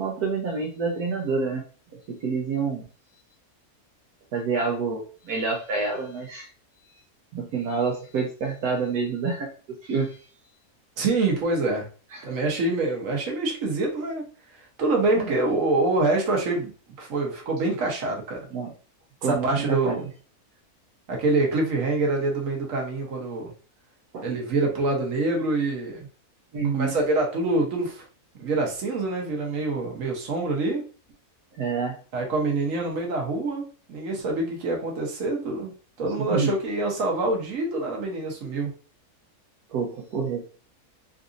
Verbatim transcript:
um aproveitamento da treinadora, né? Achei que eles iam fazer algo melhor pra ela, mas no final ela foi descartada mesmo da, do filme. Sim, pois é. Também achei meio, achei meio esquisito, mas tudo bem, porque o, o resto eu achei que foi, ficou bem encaixado, cara. Não, essa parte do... Aquele cliffhanger ali do meio do caminho, quando ele vira pro lado negro e hum. começa a virar tudo, tudo vira cinza, né? Vira meio, meio sombra ali. É. Aí com a menininha no meio da rua, ninguém sabia o que, que ia acontecer, tudo, todo mundo achou que ia salvar o dia e do nada a menina sumiu. Pô, tá correto.